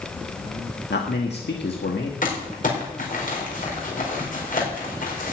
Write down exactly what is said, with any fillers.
Not many speeches were made.